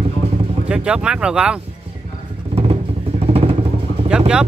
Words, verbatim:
Chớp chớp mắt rồi con. Chớp chớp.